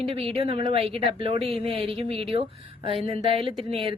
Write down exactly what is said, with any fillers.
ഇതിന്റെ വീഡിയോ നമ്മൾ വൈകിട്ട് അപ്ലോഡ് ചെയ്യുന്നതായിരിക്കും. വീഡിയോ ഇന്ന് എന്തായാലും ഇത്തിരി നേരത്തെ